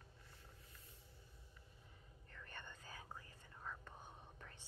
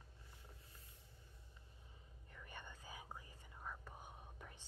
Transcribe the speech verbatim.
Here we have a Van Cleef and Arpels bracelet.